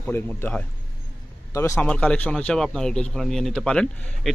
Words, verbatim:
কাপড়ের মধ্যে হয়। তবে সামার কালেকশন হিসেবে আপনারা এই ড্রেসগুলো নিয়ে নিতে পারেন।